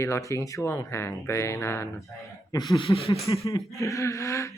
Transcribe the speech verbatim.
เราทิ้งช่วงห่างไปนาน